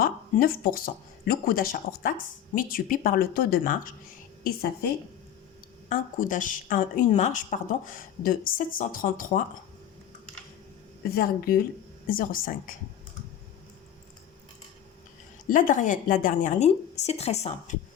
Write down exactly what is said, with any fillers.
neuf pour cent. Le coût d'achat hors taxe multiplié par le taux de marge et ça fait un coût d'achat, un, une marge pardon, de sept cent trente-trois virgule zéro cinq. La dernière, la dernière ligne, c'est très simple.